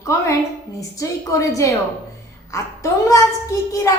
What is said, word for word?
Comment নিশ্চয়ই করে যেও। আর তোমরা আজ কি কি